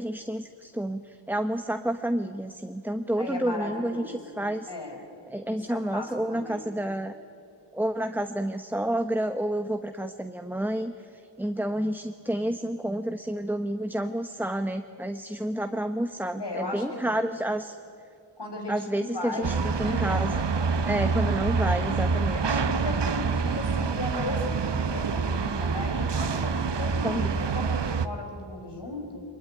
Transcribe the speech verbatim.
A gente tem esse costume, é almoçar com a família, assim. Então, todo Ai, é domingo a gente maravilhoso. faz É, a gente isso eu almoça faço ou na casa também. da ou na casa da minha sogra, ou eu vou pra casa da minha mãe. Então a gente tem esse encontro, assim, no domingo de almoçar, né, vai se juntar pra almoçar. É, É eu acho bem que raro as quando a as gente não vezes que a vai gente fica em casa. É, quando não vai, exatamente. E assim, é uma coisa que fica, né, a gente também, Também. como a gente mora todo mundo junto